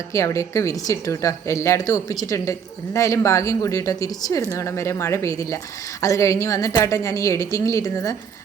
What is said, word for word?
ബാക്കി അവിടെയൊക്കെ വിരിച്ചിട്ടു കേട്ടോ. എല്ലായിടത്തും ഒപ്പിച്ചിട്ടുണ്ട്. എന്തായാലും ഭാഗ്യം കൂടി കേട്ടോ, തിരിച്ചു വരുന്നോണം വരെ മഴ പെയ്തില്ല. അത് കഴിഞ്ഞ് വന്നിട്ടാട്ടോ ഞാൻ ഈ എഡിറ്റിങ്ങിലിരുന്നത്.